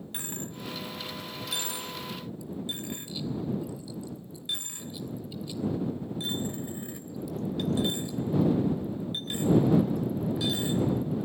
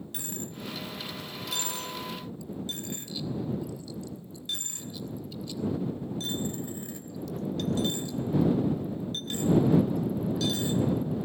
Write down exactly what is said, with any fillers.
(no speech)